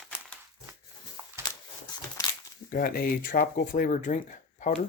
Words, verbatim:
Got a tropical flavored drink powder.